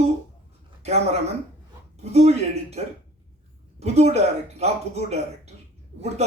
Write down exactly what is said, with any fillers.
புது கேமராமேன், புது எடிட்டர், புது டைரக்டர், நான் புது டைரக்டர் இப்படி தான்